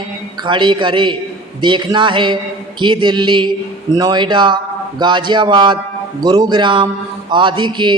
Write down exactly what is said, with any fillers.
खड़ी करे। देखना है कि दिल्ली, नोएडा, गाज़ियाबाद, गुरुग्राम आदि के